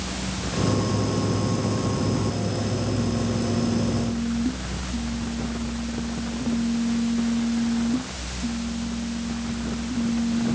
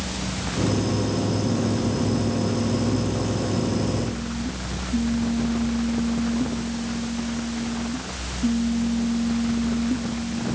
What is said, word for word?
(no speech)